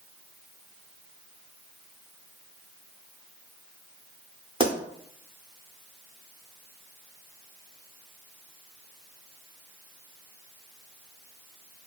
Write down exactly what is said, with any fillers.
(no speech)